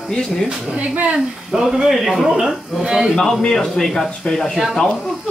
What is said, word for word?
Wie is het nu? Ik ben. Welke wil je? Die groene? Je mag ook meer dan twee kaarten spelen als je het kan.